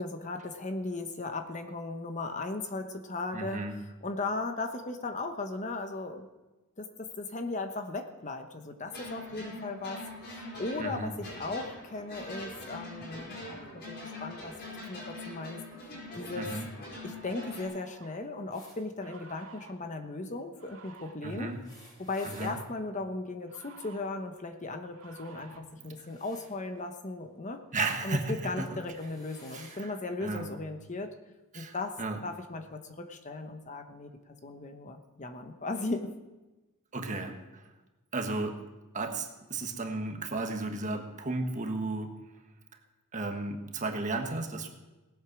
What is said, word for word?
Also, grad das Handy ist ja Ablenkung Nummer eins heutzutage Mhm. und da darf ich mich dann auch also, ne also, dass dass das Handy einfach wegbleibt. Also, das ist auf jeden Fall was. Oder was ich Mhm. auch kenne, ist, ähm da bin ich gespannt, was du dazu meinst, dieses Mhm. ich denke sehr, sehr schnell und oft bin ich dann in Gedanken schon bei 'ner Lösung für irgend 'n Problem, Mhm. wobei es Mhm. erst mal nur darum ginge, zuzuhören und vielleicht die andere Person einfach sich 'n bisschen ausheulen lassen, ne? Und es geht gar nicht direkt um Okay. 'ne Lösung. Also, ich bin immer sehr Ja. lösungsorientiert und das darf Ja. ich manchmal zurückstellen und sagen: „Ne, die Person will nur jammern“, quasi. Okay. Also, hat's ist es dann quasi so dieser Punkt, wo du, ähm, zwar gelernt hast, dass